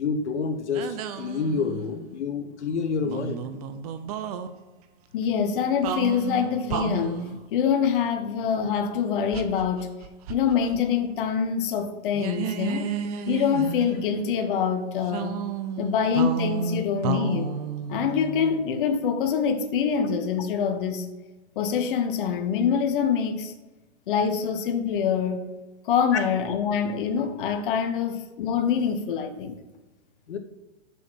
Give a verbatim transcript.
You don't just clean your room, you clear your Bum, mind. bum, bum, bum, bum. Yes, and it feels like the Bum, freedom. bum. You don't have uh, have to worry about, you know, maintaining tons of Yeah, yeah, things, you yeah, know. yeah, yeah, You yeah, don't feel yeah. guilty about uh, the Bum, buying things you bum, don't need. And you bum. can you can focus on the experiences instead of this possessions, and minimalism makes life so simpler, calmer, and you know, I kind of more meaningful, I think.